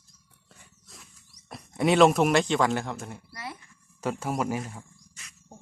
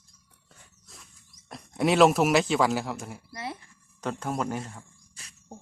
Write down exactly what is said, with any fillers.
อันนี้ลงทุงได้กี่วันเลยครับตัวนี้ไหนต้นทั้งหมดนี้เลยครับ